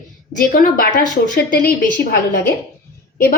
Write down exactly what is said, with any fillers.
যে কোনো বাটার সর্ষের তেলেই বেশি ভালো লাগে। এবার